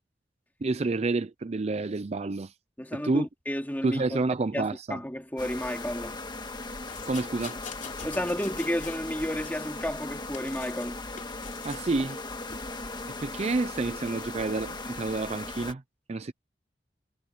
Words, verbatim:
Io sono il re del, del, del ballo. Lo E sanno tu? tutti che io sono il Tu sei solo una migliore sia sul comparsa. campo che fuori, Michael. Come scusa? Lo sanno tutti che io sono il migliore sia sul campo che fuori, Michael. Ah sì? E perché stai iniziando a giocare dalla, iniziando dalla panchina? E non sei